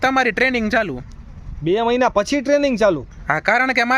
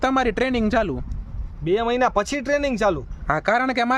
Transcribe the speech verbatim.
તમારી ટ્રેનિંગ ચાલુ? બે મહિના પછી ટ્રેનિંગ ચાલુ? હા, કારણ કે